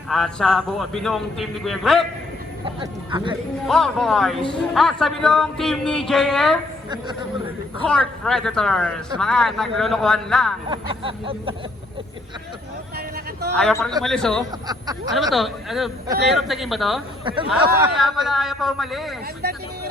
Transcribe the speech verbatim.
At sa binuong team ni Kuya Greg, All Boys. At sa binuong team ni J F, Court Predators. Mga naglulukuhan lang. Ayaw pa rin umalis, oh. Ano ba to? Ano, player of the game ba to? Ah, ayaw pala, ayaw pa umalis.